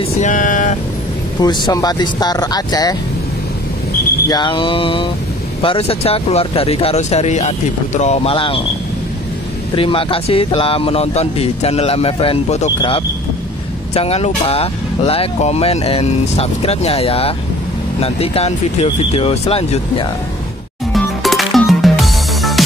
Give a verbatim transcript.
Bisnya bus Sempati Star Aceh yang baru saja keluar dari karoseri Adiputro Malang. Terima kasih telah menonton di channel M F N Photograph. Jangan lupa like, comment, and subscribe-nya ya. Nantikan video-video selanjutnya.